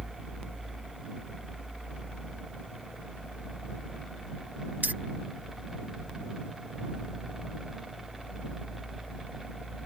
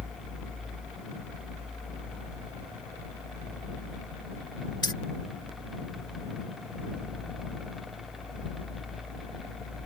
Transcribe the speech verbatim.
(no speech)